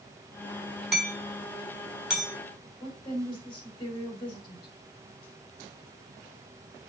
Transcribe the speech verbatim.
What then was this ethereal visitant?